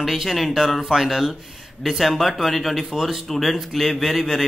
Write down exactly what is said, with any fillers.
foundation inter और final दिसंबर twenty twenty-four students के लिए वेरी वेरी